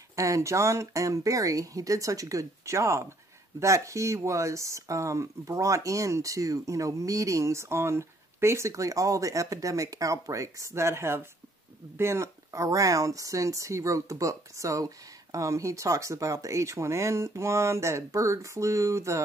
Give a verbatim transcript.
And John M. Barry, he did such a good job that he was um, brought into, you know, meetings on basically all the epidemic outbreaks that have been around since he wrote the book. So um, he talks about the H one N one, the bird flu, the